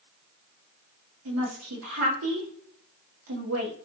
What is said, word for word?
They must keep happy and wait.